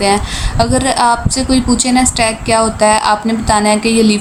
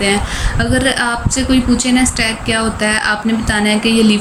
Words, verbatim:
हैं। अगर आपसे कोई पूछे ना स्टैक क्या होता है, आपने बताना है कि ये लीफ